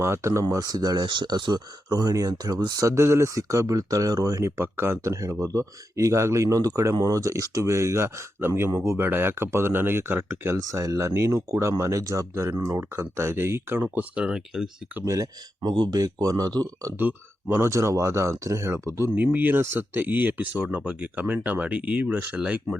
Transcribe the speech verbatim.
ಮಾತನ್ನ ಮಾಡಿಸಿದ್ದಾಳೆ ಅಸು ರೋಹಿಣಿ ಅಂತ ಹೇಳ್ಬೋದು. ಸದ್ಯದಲ್ಲೇ ಸಿಕ್ಕ ಬೀಳ್ತಾಳೆ ರೋಹಿಣಿ ಪಕ್ಕ ಅಂತಲೇ ಹೇಳ್ಬೋದು. ಈಗಾಗಲೇ ಇನ್ನೊಂದು ಕಡೆ ಮನೋಜ್ ಇಷ್ಟು ಬೇಗ ನಮಗೆ ಮಗು ಬೇಡ, ಯಾಕಪ್ಪ ಅಂದ್ರೆ ನನಗೆ ಕರೆಕ್ಟ್ ಕೆಲಸ ಇಲ್ಲ, ನೀನು ಕೂಡ ಮನೆ ಜವಾಬ್ದಾರಿನ ನೋಡ್ಕೊತಾ ಇದೆ, ಈ ಕಾರಣಕ್ಕೋಸ್ಕರ ನನಗೆ ಕೆಲಸ ಸಿಕ್ಕ ಮೇಲೆ ಮಗು ಬೇಕು ಅನ್ನೋದು ಅದು ಮನೋಜನ ವಾದ ಅಂತಲೇ ಹೇಳ್ಬೋದು. ನಿಮ್ಗೇನಿಸುತ್ತೆ ಈ ಎಪಿಸೋಡ್ನ ಬಗ್ಗೆ ಕಮೆಂಟ್ ಮಾಡಿ, ಈ ವಿಡಿಯೋಕ್ಕೆ ಲೈಕ್ ಮಾಡಿ.